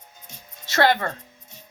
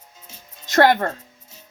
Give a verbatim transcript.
Trevor.